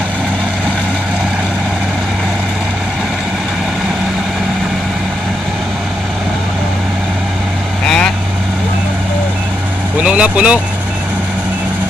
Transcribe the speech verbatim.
Ha? Puno na, puno.